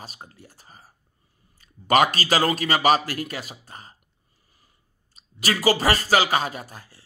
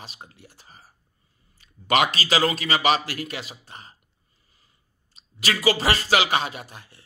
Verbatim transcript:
पास कर लिया था। बाकी दलों की मैं बात नहीं कह सकता, जिनको भ्रष्ट दल कहा जाता है।